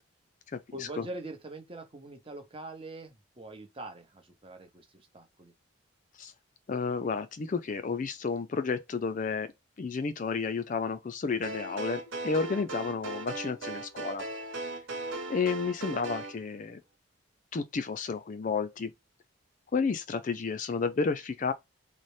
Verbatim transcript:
Capisco. Coinvolgere direttamente la comunità locale può aiutare a superare questi ostacoli. Uhm, guarda, ti dico che ho visto un progetto dove i genitori aiutavano a costruire le aule e organizzavano vaccinazioni a scuola e mi sembrava che tutti fossero coinvolti. Quali strategie sono davvero efficaci